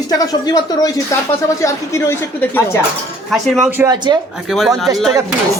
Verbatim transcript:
টাকা সবজি ভাত তো রয়েছে, তার পাশাপাশি আর কি কি রয়েছে একটু দেখি। আচ্ছা, খাসির মাংস আছে পঞ্চাশ টাকা পিস,